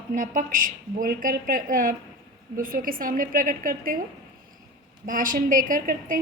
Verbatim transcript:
अपना पक्ष बोलकर दूसरों के सामने प्रकट करते हो, भाषण देकर करते हैं।